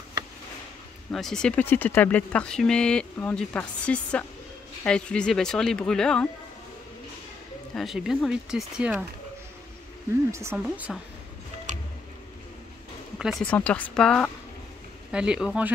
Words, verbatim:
On a aussi ces petites tablettes parfumées vendues par six à utiliser bah, sur les brûleurs. Hein. Ah, j'ai bien envie de tester. Euh... Mmh, ça sent bon ça. Donc là c'est senteur spa. Elle est orangée.